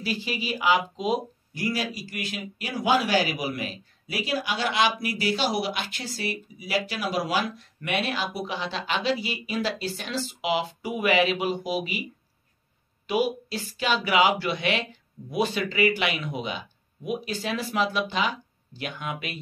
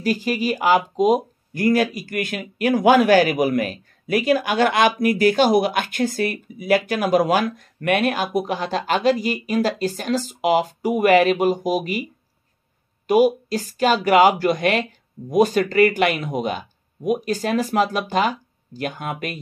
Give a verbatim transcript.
दिखेगी आपको linear equation in one variable में। लेकिन अगर आपने देखा होगा अच्छे से लेक्चर नंबर वन, मैंने आपको कहा था अगर ये in the essence of two variable होगी तो इसका ग्राफ जो है वो स्ट्रेट लाइन होगा। वो एसेंस मतलब था यहाँ पे